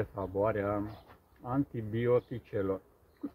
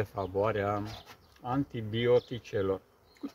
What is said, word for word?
favoarea antibioticelor.